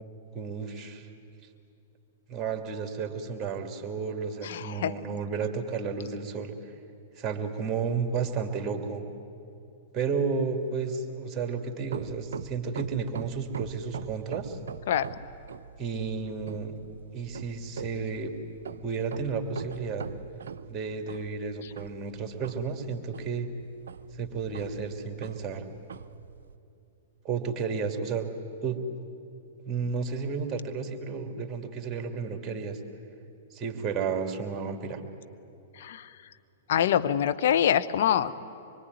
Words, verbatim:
Uf, no, yo ya estoy acostumbrado al sol, o sea, no, no volver a tocar la luz del sol. Es algo como bastante loco. Pero, pues, o sea, lo que te digo, o sea, siento que tiene como sus pros y sus contras. Claro. Y, y si se pudiera tener la posibilidad de, de vivir eso con otras personas, siento que se podría hacer sin pensar. ¿O tú qué harías? O sea, tú, no sé si preguntártelo así, pero de pronto, ¿qué sería lo primero que harías si fueras una vampira? Ay, lo primero que haría es como